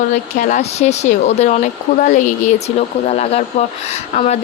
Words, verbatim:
খেলা শেষে ওদের অনেক ক্ষুধা লেগে গিয়েছিল। ক্ষুধা লাগার পর আমরা